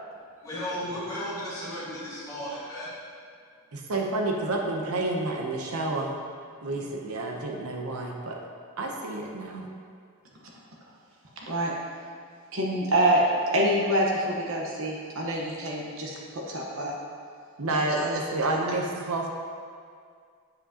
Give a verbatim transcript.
It's so funny because I've been playing that in the shower recently. I didn't know why, but I see it now. Right. Can uh, any words before we go, see? I know you came just popped up, but no, honestly, I missed half